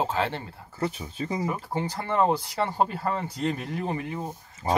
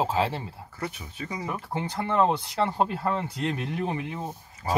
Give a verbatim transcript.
가야 됩니다. 그렇죠. 지금 저렇게 공 찾느라고 시간 허비하면 뒤에 밀리고 밀리고 아.